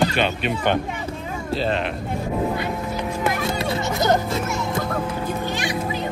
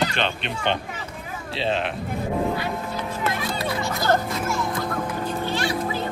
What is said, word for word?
Good job. Give him five. Yeah.